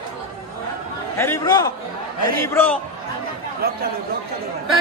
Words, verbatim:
Harry bro, Harry bro, block चलो, block चलो।